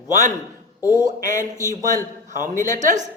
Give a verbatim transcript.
one, O N E one. How many letters?